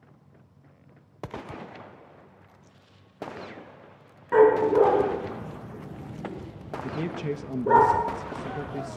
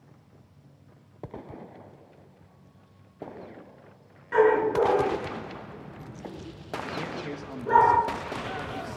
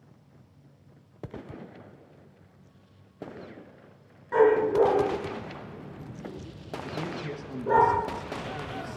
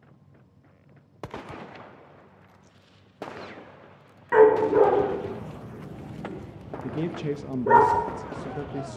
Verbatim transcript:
The gate chase on both sides.